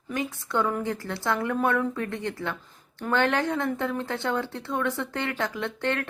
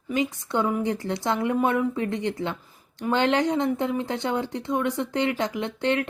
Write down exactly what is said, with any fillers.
Mix करून घेतलं, चांगलं मळून पीठ घेतलं. मळल्याच्या नंतर मी त्याच्यावरती थोडंसं तेल टाकलं. तेल